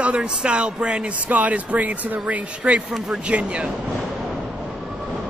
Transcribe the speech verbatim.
Southern style Brandon Scott is bringing to the ring straight from Virginia.